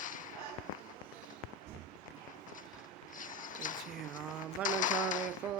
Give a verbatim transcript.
પણ જાણે